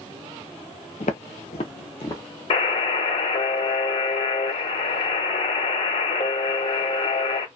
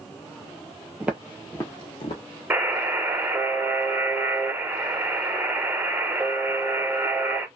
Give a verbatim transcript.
(no speech)